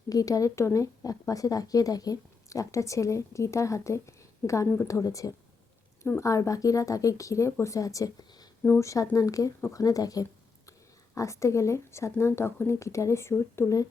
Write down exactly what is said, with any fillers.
গিটারের টোনে একপাশে তাকিয়ে দেখে একটা ছেলে গিটার হাতে গান ধরেছে আর বাকিরা তাকে ঘিরে বসে আছে। নূর সাদনানকে ওখানে দেখে। আসতে গেলে সাদনান তখনই গিটারের সুর তুলে